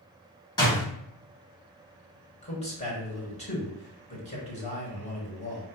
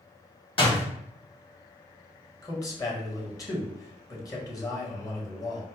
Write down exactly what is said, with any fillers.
Coates spattered a little too, but he kept his eye on one of the walls.